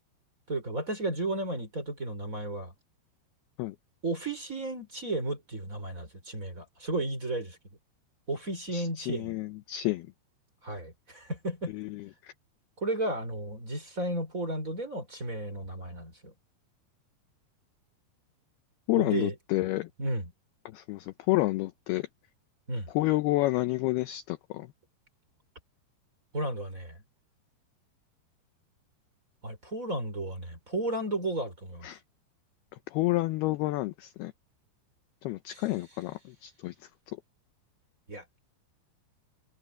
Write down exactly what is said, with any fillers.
というか、私がじゅうごねんまえに行った時の名前は、はい。オフィシエンチエムっていう名前なんですよ、地名が。すごい言いづらいですけど。オフィシエンチエム。七円チェーン。はい。えー、これが、あの、実際のポーランドでの地名の名前なんですよ。ポーランドっで、て、うん、あ、すみません。ポーランドって、うん。公用語は何語でしたか？ポーランドはね、あれ、ポーランドはね、ポーランド語があると思います。ポーランド語なんですね。でも近いのかな、ドイツ語と。いや、